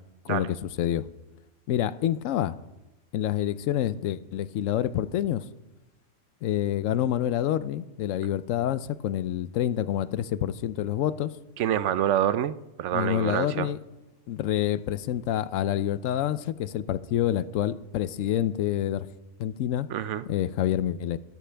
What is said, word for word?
con lo que Dale. sucedió. Mira, en Cava, en las elecciones de legisladores porteños, eh, ganó Manuel Adorni de La Libertad Avanza con el treinta coma trece por ciento de los votos. ¿Quién es Manuel Adorni? Perdón la Manuel ignorancia. Adorni representa a La Libertad Avanza, que es el partido del actual presidente de Argentina, Ujú. eh, Javier Milei.